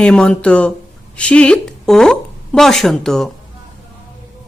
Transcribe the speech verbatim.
হেমন্ত, শীত ও বসন্ত।